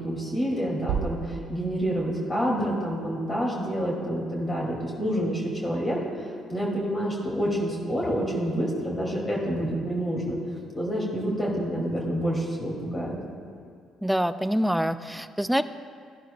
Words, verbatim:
усилия, да, там, генерировать кадры, там, монтаж делать там, и так далее. То есть нужен еще человек, но я понимаю, что очень скоро, очень быстро даже это будет не нужно. Но знаешь, и вот это меня, наверное, больше всего пугает. Да, понимаю. Ты знаешь,